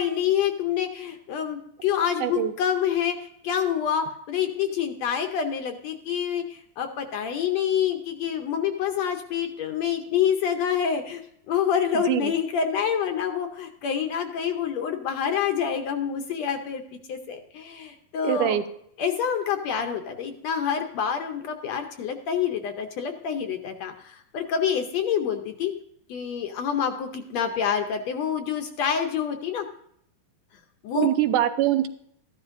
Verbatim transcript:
नहीं है तुमने, अ, क्यों आज अरे! भूख कम है, क्या हुआ? मतलब इतनी चिंताएँ करने लगती कि अ, पता ही नहीं कि कि मम्मी बस आज पेट में इतनी ही जगह है, ओवरलोड जी। नहीं करना है वरना वो कहीं न कहीं वो लोड बाहर आ जाएगा मुँह से या फिर पीछे से। राइट। तो ऐसा उनका प्यार होता था, इतना हर बार उनका प्यार छलकता ही रहता था, छलकता ही रहता था। पर कभी ऐसे नहीं बोलती थी कि हम आपको कितना प्यार करते हैं, वो जो स्टाइल जो होती ना वो। उनकी बातें, उनकी